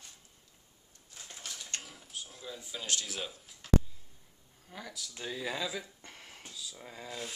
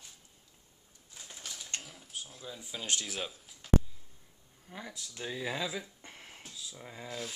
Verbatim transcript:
So I'll go ahead and finish these up. Alright, so there you have it. So I have